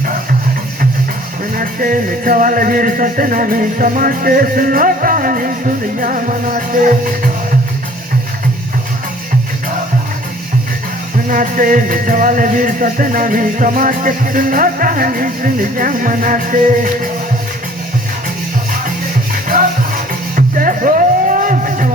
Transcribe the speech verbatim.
मनाते सवाल वीर सतनामी समाते सुनो कहानी दुनिया मनाते मनाते सवाल वीर सतनामी समाते सुनो कहानी दुनिया मनाते जय हो।